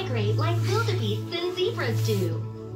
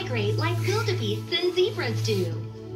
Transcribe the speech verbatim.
migrate like wildebeests and zebras do.